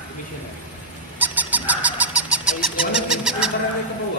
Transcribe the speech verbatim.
Nah,